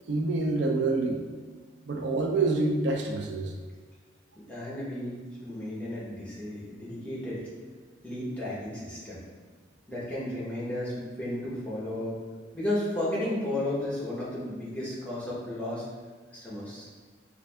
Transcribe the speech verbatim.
email regularly, but always read text messages. And we should maintain a dis- dedicated lead tracking system that can remind us when to follow up, because forgetting follow up is one of the biggest cause of lost customers.